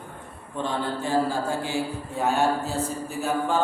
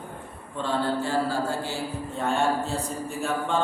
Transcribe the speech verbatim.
কোরআনে তেয়ান্ন থেকে এই আয়াত দিয়ে সিদ্দিক আকবর